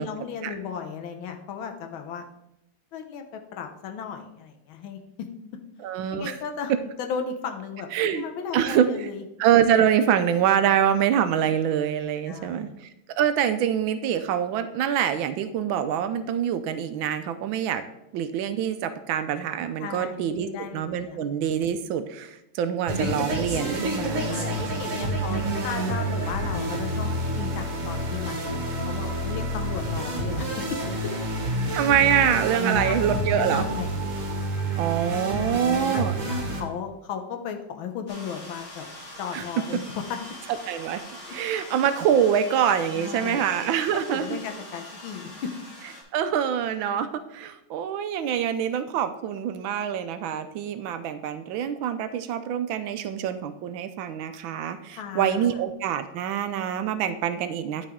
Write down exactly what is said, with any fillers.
ร้องเรียนค่ะ บ่อย ๆ อะไรเงี้ย เขาก็อาจจะแบบว่าช่วยเรียกไปปรับเสียหน่อย อะไรอย่างเงี้ย ให้ เไม่งั้นก็จะ ออ จะโดนอีกฝั่งหนึ่งแบบ "ทำไมไม่ทำอะไรเลย?" เออ จะโดนอีกฝั่งหนึ่งว่าได้ว่าไม่ทำอะไรเลย อะไรใชงี้ ใช่ไหม ่ เออ แต่จริง ๆ นิติเขาก็นั่นแหละ อย่างที่คุณบอกว่า ว่ามันต้องอยู่กันอีกนาน เขาก็ไม่อยากหลีกเลี่ยงที่จะ การปะทะ มัใชน่ ก็ดีที่สไดุ้ดเนหลีาะ เปกเ็นลี่ยง ผลดีที่สุด จนกว่าจะร้องเรียนขึ้นมา อะไรอย่างเงี้ย เพราะถ้า ถ้าเกิดบ้านเราเขาจะชอบมีหนังตอนที่มัน เขาบอกเรียกตำรวจร้องเลยนะ ทำไมอะ? เรื่องอะไร รถเยอะเหรอ? ไง อ๋อ ว่าอย่างเงี้ย เขา เขาก็ไปขอให้คุณตำรวจมาแบบจอดรอ บนบ้าน เข้าใจไหม เอามาขู่ไว้ก่อน อย่างใชงี้ใช่ไหมคะ ่ ถือว่าเป็นการจัดการที่ดี เออ เนาะ โอ๊ย ยังไงวันนี้ต้องขอบคุณคุณมากเลยนะคะ ที่มาแบ่งปันเรื่องความรับผิดชอบร่วมกันในชุมชนของคุณให้ฟังนะคะ ค่ไว้มีโอะ กาสหน้านะ มาแบ่งปันกันอีกนะ